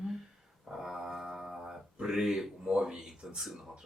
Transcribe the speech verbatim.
при умові інтенсивного